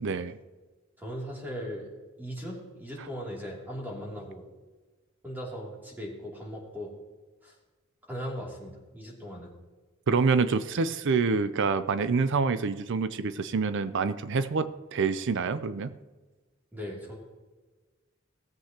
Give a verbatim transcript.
네. 저는 사실 이 주? 이 주 동안은 이제 아무도 안 만나고 혼자서 집에 있고 밥 먹고 가능한 것 같습니다. 이 주 동안은. 그러면은 좀 스트레스가 만약 있는 상황에서 이 주 정도 집에 있으시면은 많이 좀 해소가 되시나요, 그러면? 네, 저